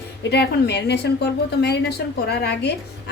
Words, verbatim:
এটা এখন ম্যারিনেশন করব। তো ম্যারিনেশন করার আগে